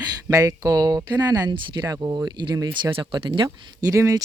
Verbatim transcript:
맑고 편안한 집이라고 이름을 지어줬거든요. 이름을